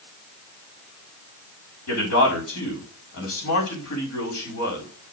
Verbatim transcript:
He had a daughter, too, and a smart and pretty girl she was.